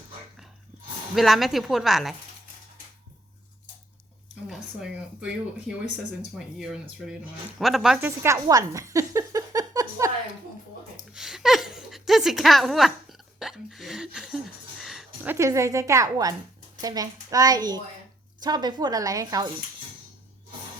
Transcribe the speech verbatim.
เวลาแมทธิวพูดว่าอะไร I'm not saying it, but he always says into my ear and it's really annoying. What about Jessica อ้วน Jessica อ้วนแมทธิวใส่ Jessica อ้วนใช่ไหมก็อีกชอบไปพูดอะไรให้เขาอีก